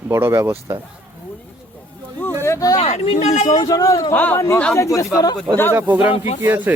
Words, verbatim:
বড় ব্যবস্থা। প্রোগ্রাম কি কি আছে?